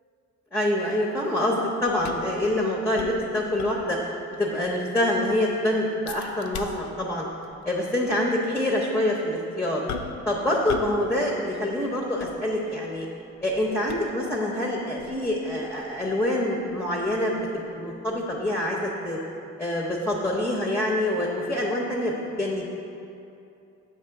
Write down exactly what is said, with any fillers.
أيوه، أيوه فاهمة قصدِك طبعًا، آآ إلا موضوع اللبس ده كل واحدة بتبقى نِفْسها إن هي تبان بأحسن مظهر طبعًا، آآ بس أنتِ عندِك حيرة شوية في الاختيار. طَب برضه ما هو ده يخلّيني برضه أسألِك يعني أ أنتِ عندِك مثلًا هل أ في أ ألوان معيّنة بتبقي مرتبطة بيها عايزة ت آآ بتفضّليها يعني و وفي ألوان تانية بتتجنّبي؟